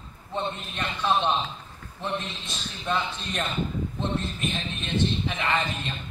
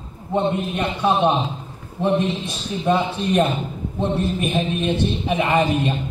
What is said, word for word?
وباليقظة وبالاستباقية وبالمهنية العالية.